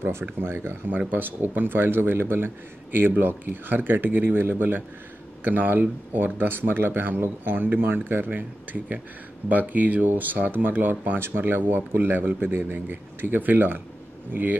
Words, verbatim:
Profit कमाएगा। हमारे पास open files available हैं ए ब्लॉक की, हर कैटेगरी अवेलेबल है। कनाल और दस मरला पे हम लोग ऑन डिमांड कर रहे हैं, ठीक है। बाकी जो सात मरला और पाँच मरला है वो आपको लेवल पे दे देंगे, ठीक है। फ़िलहाल ये